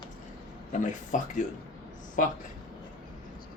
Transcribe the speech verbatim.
I'm like, fuck, dude. Fuck.